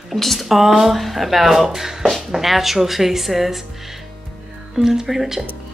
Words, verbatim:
I'm just all about natural faces. And that's pretty much it.